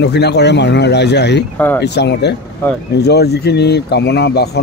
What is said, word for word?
দক্ষিণা কৰে মানুহে ৰাইজে আহি ইচ্ছামতে নিজৰ যিখিনি কামনা বাসনা